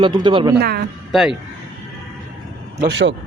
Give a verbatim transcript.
তুলতে পারবে না, তাই দর্শক